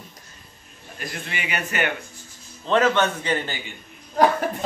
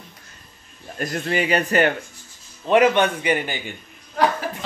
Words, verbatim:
It's just me against him. One of us is getting naked.